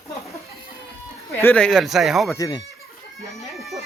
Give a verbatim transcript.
คือได้เอื้อนใส่เฮาบัดทีนี้